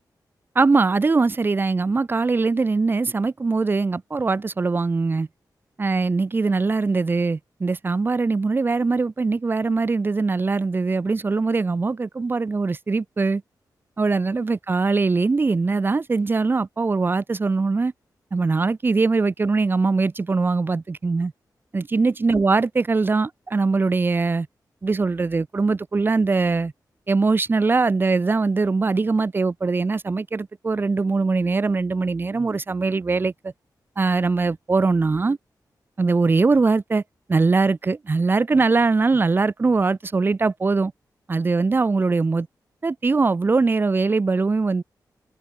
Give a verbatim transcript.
ஆமா. அதுவும் சரிதான். எங்க அம்மா காலையிலேருந்து நின்னு சமைக்கும்போது, எங்க அப்பா ஒரு வார்த்த சொல்லுவாங்கங்க. அ "இன்னைக்கு இது நல்லா இருந்தது. இந்த சாம்பார நீ முன்னாடி வேற மாரி வைப்ப, இன்னைக்கு வேற மாரி இருந்தது. நல்லா இருந்தது." அப்படின்னு சொல்லும்போது எங்க அம்மாவுக்கு இருக்கும் பாருங்க ஒரு சிரிப்பு. அவள நெனப்பேன் காலையிலேருந்து என்னதான் செஞ்சாலும், அப்பா ஒரு வார்த்த சொன்னோனே, நம்ம நாளைக்கு இதே மாரி வைக்கணும்னு எங்க அம்மா முயற்சி பண்ணுவாங்க பார்த்துக்கங்க. அந்த சின்ன சின்ன வார்த்தைகள் தான் நம்மளுடைய எப்படி சொல்றது? குடும்பத்துக்குள்ள அந்த எமோஷனலா அந்த இதுதான் வந்து ரொம்ப அதிகமா தேவைப்படுது. ஏன்னா சமைக்கிறதுக்கு ஒரு ரெண்டு, மூணு மணி நேரம், ரெண்டு மணி நேரம் ஒரு சமையல் வேலைக்கு அ நம்ம போறோம்னா, அந்த ஒரே ஒரு வார்த்தை, "நல்லா இருக்கு." நல்லா இருக்கு, நல்லா இல்லனாலும் நல்லா இருக்குன்னு ஒரு வார்த்தை சொல்லிட்டா போதும். அது வந்து அவங்களுடைய மொத்தத்தையும் அவ்ளோ நேரம் வேலை பளுவையும் வந்து